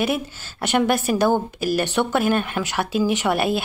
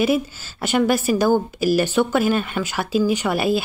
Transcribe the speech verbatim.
بارد عشان بس ندوب السكر. هنا احنا مش حاطين نشا ولا اي